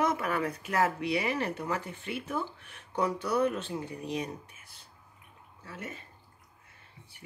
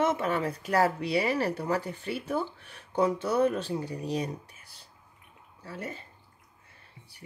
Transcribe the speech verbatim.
Para mezclar bien el tomate frito con todos los ingredientes, ¿vale?